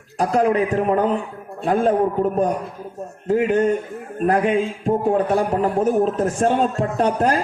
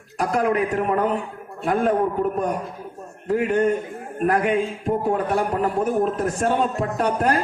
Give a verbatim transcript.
அக்காளுடைய திருமணம் நல்ல ஒரு குடும்பம், வீடு நகை போக்குவரத்தெல்லாம் பண்ணும்போது ஒருத்தர் சிரமப்பட்டாத்தான்